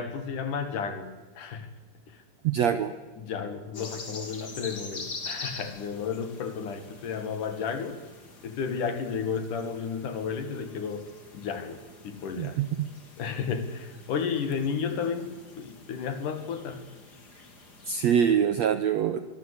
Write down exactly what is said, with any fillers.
Esto se llama Yago. Yago. Yago, lo sacamos de la telenovela. De uno de los personajes se llamaba Yago. Ese día que llegó estábamos viendo esa novela y se le quedó Yago, tipo ya. Oye, ¿y de niño también tenías mascotas? Sí, o sea, yo